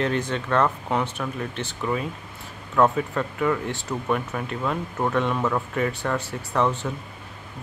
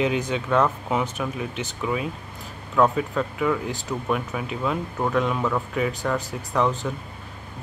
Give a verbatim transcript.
Here is a graph, constantly it is growing. Profit factor is two point two one. Total number of trades are six thousand.